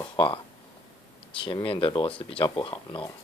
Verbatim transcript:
话，前面的螺丝比较不好弄。